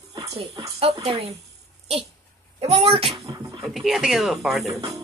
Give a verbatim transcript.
Wait. Oh, there I am. Eh. It won't work! I think you have to get a little farther.